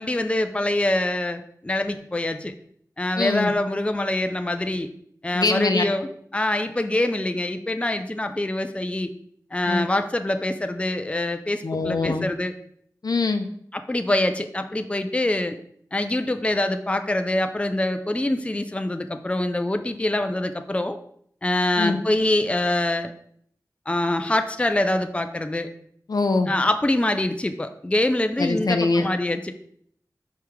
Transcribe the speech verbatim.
மறுபடி வந்து பழைய நெலைமைக்கு போயாச்சு. அ வேதாள ம். முருகமலை ஏறுன மாதிரி அ கேம் விளையாட மறுபடியும் ஆ இப்ப கேம் இல்லைங்க. இப்ப என்ன ஆயிடுச்சுன்னா, அப்படியே ரிவர்ஸ் ஆயி அ ம். WhatsAppல பேசுறது, அ ஓ! Facebookல பேசுறது. ம். அப்படி போயாச்சு. அப்படி போயிட்டு அ YouTubeல ஏதாவது பார்க்கறது. அப்புறம் இந்த கொரியன் சீரிஸ் வந்ததுக்கப்புறம், இந்த ஓடிடி எல்லாம் வந்ததுக்கப்புறம், அ ம். போயி அ ஆ Hotstarல ஏதாவது பார்க்கறது. அ ஓ! அப்படி மாறிடுச்சு இப்போ. கேம்லேருந்து சரி, இந்த சரிங்க. பக்கம் மாறியாச்சு.